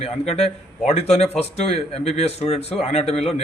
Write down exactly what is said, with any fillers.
ఎందుకంటే బాడీతోనే first MBBS students అనాటమీలో